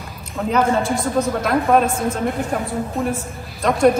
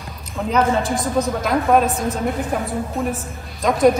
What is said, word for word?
Und ja, bin natürlich super, super dankbar, dass sie uns ermöglicht haben, so ein cooles Doktor